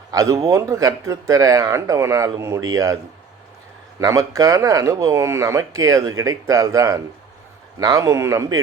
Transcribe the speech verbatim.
அதுபோன்று கற்றுத்தர ஆண்டவனாலும் முடியாது. நமக்கான அனுபவம் நமக்கே அது கிடைத்தால்தான் நாமும் நம்பி